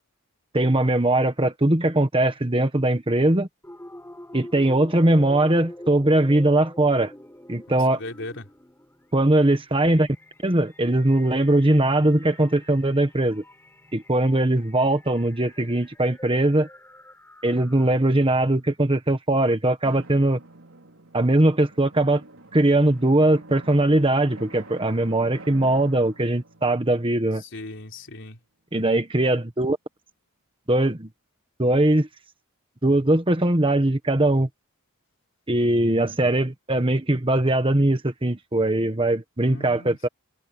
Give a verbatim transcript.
Tem uma memória para tudo que acontece dentro da empresa e tem outra memória sobre a vida lá fora. Nossa, que Então, doideira. quando eles saem da empresa, eles não lembram de nada do que aconteceu dentro da empresa. E quando eles voltam no dia seguinte para a empresa, eles não lembram de nada do que aconteceu fora. Então acaba tendo a mesma pessoa acaba criando duas personalidades, porque é a memória que molda o que a gente sabe da vida, né? Sim, sim. E daí cria duas, dois, dois, duas, duas personalidades de cada um. E a série é meio que baseada nisso, assim, tipo, aí vai brincar com essa,